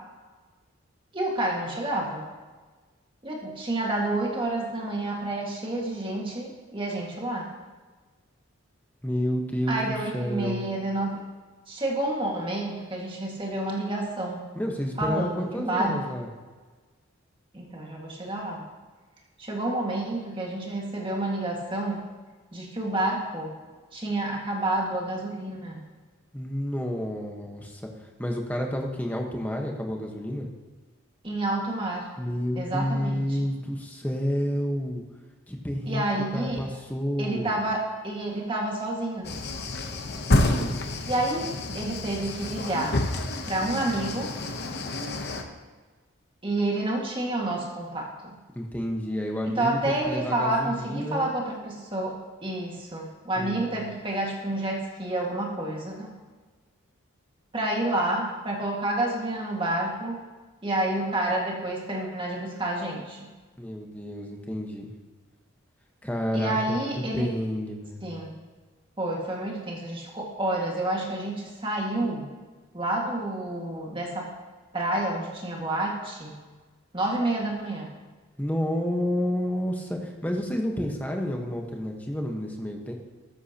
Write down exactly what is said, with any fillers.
E o Caio não chegava. Já tinha dado oito horas da manhã, a praia cheia de gente e a gente lá. Meu Deus Aí do deu oito e céu. meia, nove. Chegou um momento que a gente recebeu uma ligação Meu, vocês esperaram falando que o quantas horas barco. lá? Então, já vou chegar lá. Chegou um momento que a gente recebeu uma ligação de que o barco tinha acabado a gasolina. Nossa. Mas o cara tava o quê? Em alto mar e acabou a gasolina? Em alto mar. Meu Exatamente. Deus do céu. Que E perrengue que o cara aí ele passou. tava, ele tava sozinho. E aí ele teve que ligar para um amigo e ele não tinha o nosso contato. Entendi. Aí o Então amigo teve que até ele levar falar, conseguir gasolina. falar com outra pessoa. Isso. O amigo Hum. teve que pegar tipo um jet ski, alguma coisa, pra ir lá, pra colocar gasolina no barco e aí o cara depois terminar de buscar a gente. Meu Deus, entendi. E Caraca, que aí ele, perrengue, mano. sim, foi, foi muito tenso. A gente ficou horas. Eu acho que a gente saiu lá do dessa praia onde tinha boate, nove e meia da manhã. Nossa. Mas vocês não pensaram em alguma alternativa no- nesse meio tempo?